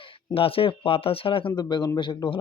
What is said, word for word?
গাছের পাতা ছাড়া কিন্তু বেগুন বেশ একটু ভালো